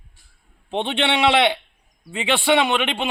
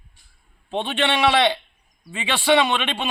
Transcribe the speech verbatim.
പൊതുജനങ്ങളെ വികസന മുരടിപ്പ്